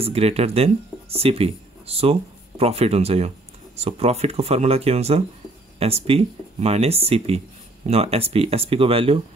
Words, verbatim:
Is greater than CP, so profit हुन्छ यो। So profit को formula के हुन्छ, एसपी माइनस सीपी। न एसपी एसपी को भ्यालु